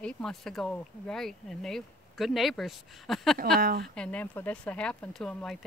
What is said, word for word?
eight months ago, right? And they good neighbors. Wow. And then for this to happen to them like that.